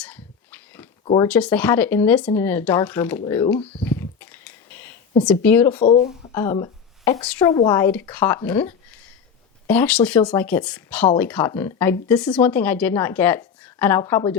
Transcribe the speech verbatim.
just gorgeous. They had it in this and in a darker blue. It's a beautiful um, extra wide cotton. It actually feels like it's poly cotton. I, this is one thing I did not get, and I'll probably do